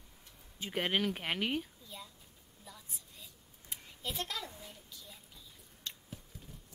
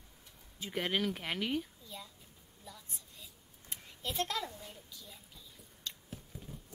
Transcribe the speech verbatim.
Did you get any candy? Yeah, lots of it. Yes, I got a little candy.